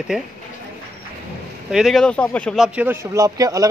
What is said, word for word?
थे। तो ये देखिए दोस्तों, आपको शुभ लाभ चाहिए तो शुभ लाभ के अलग